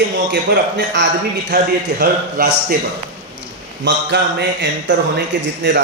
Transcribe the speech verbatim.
मौके पर अपने आदमी बिठा दिए थे हर रास्ते पर। मक्का में एंटर होने के जितने